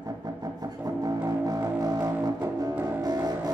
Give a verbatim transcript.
(no speech)